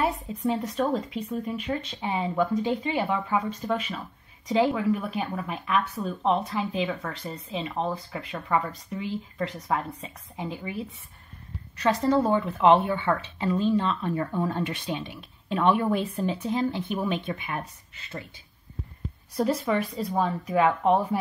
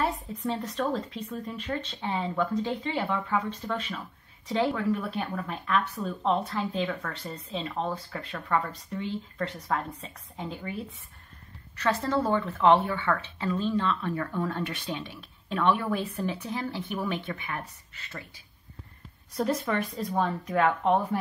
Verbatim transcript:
Guys, it's Samantha Stoll with Peace Lutheran Church, and welcome to day three of our Proverbs devotional. Today we're going to be looking at one of my absolute all-time favorite verses in all of Scripture, Proverbs three, verses five and six, and it reads, "Trust in the Lord with all your heart, and lean not on your own understanding. In all your ways submit to him, and he will make your paths straight." So this verse is one throughout all of my